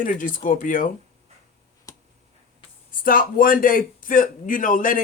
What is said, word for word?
energy, Scorpio. Stop one day, you know, letting